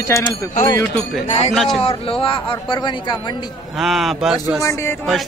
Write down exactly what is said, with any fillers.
Channel पे पूरे YouTube पे अपना और लोहा और परवनी का मंडी। हाँ बस बस मंडी है।